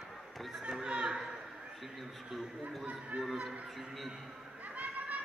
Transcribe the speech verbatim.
представляет Тюменскую область, город Тюмень.